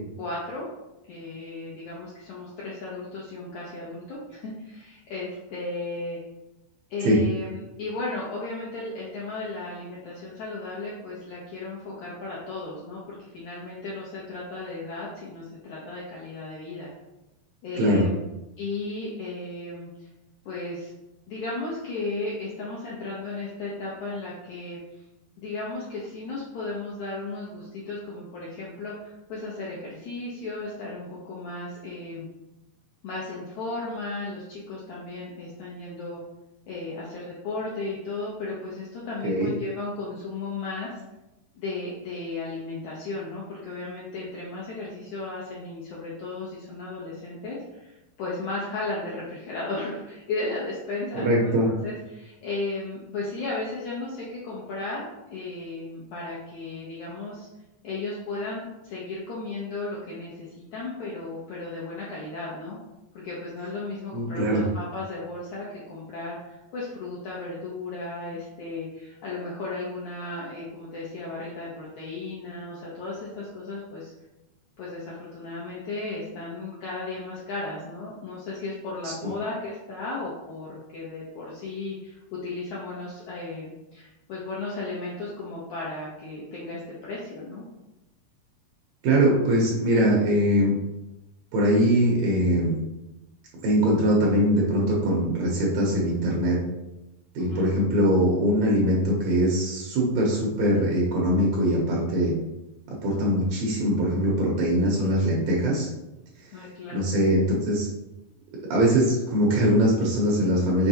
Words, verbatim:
cuatro, eh, digamos que somos tres adultos y un casi adulto. Este, Sí, em, y bueno, obviamente el el tema de la alimentación saludable, pues, la quiero enfocar para todos, ¿no? Porque finalmente no se trata de edad, sino se trata de calidad de vida. claro, Em, y, em, pues, digamos que estamos entrando en esta etapa en la que, digamos que sí nos podemos dar unos gustitos, como por ejemplo, pues, hacer ejercicio, estar un poco más, em, más en forma. Los chicos también están yendo, eh, a hacer deporte y todo, pero, pues, esto también okey, conlleva un consumo más de de alimentación, ¿no? Porque obviamente entre más ejercicio hacen y sobre todo si son adolescentes, pues más jalan del refrigerador y de la despensa, ¿no? correcto. Entonces, em, pues sí, a veces ya no sé qué comprar, em, para que, digamos, ellos puedan seguir comiendo lo que necesitan, pero pero de buena calidad, ¿no? Porque, pues, no es lo mismo Mm, comprar unas claro, papas de bolsa que comprar, pues, fruta, verdura, este, a lo mejor alguna, eh, como te decía, barrita de proteína, o sea, todas estas cosas, pues pues desafortunadamente están cada día más caras, ¿no? No sé si es por la sí, moda que está o porque de por sí utilizan buenos, eh, pues buenos elementos como para que tenga este precio, ¿no? claro, pues mira, eh, por ahí, eh, me he encontrado también de pronto con recetas en Internet y, por Ujú, ejemplo, un alimento que es súper, súper económico y aparte aporta muchísimo, por ejemplo, proteínas, son las lentejas. ay, No claro. sé, entonces, a veces como que algunas personas en las familias